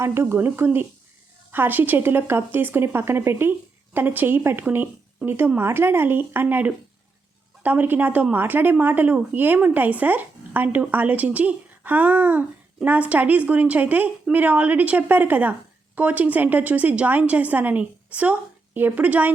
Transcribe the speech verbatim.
అంటూ గొనుక్కుంది. హర్షి చేతిలో కప్ తీసుకుని పక్కన పెట్టి తన చెయ్యి పట్టుకుని నీతో మాట్లాడాలి అన్నాడు. తమరికి నాతో మాట్లాడే మాటలు ఏముంటాయి సార్ అంటూ ఆలోచించి, హా నా స్టడీస్ గురించి అయితే మీరు ఆల్రెడీ చెప్పారు కదా, కోచింగ్ సెంటర్ చూసి జాయిన్ చేస్తానని. సో ఎప్పుడు జాయిన్